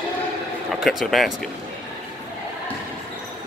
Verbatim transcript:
I'll cut to the basket.